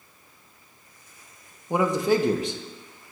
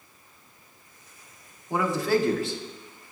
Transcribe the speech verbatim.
one of the figures.